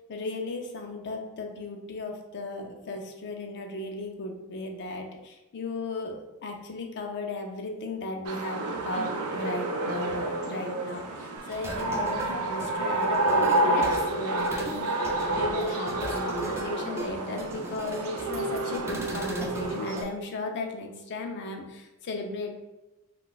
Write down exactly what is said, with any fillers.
really summed up the beauty of the festival in a really good way, that you actually covered everything that we have to cover right, uh, right now. So I think our festival is really nice. So I think we will have this conversation later because this was such a good conversation, and I'm sure that next time I'm celebrate